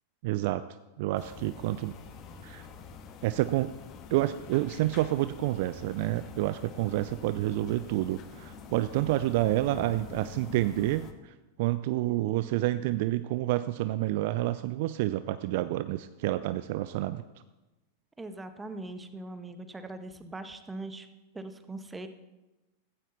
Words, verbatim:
Exato. Eu acho que quanto essa con- eu acho, eu sempre sou a favor de conversa, né? Eu acho que a conversa pode resolver tudo. Pode tanto ajudar ela a, a se entender, quanto vocês a entenderem como vai funcionar melhor a relação de vocês a partir de agora, nesse, que ela está nesse relacionamento. Exatamente, meu amigo. Eu te agradeço bastante pelos conselhos.